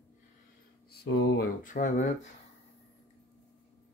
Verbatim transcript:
So I will try that.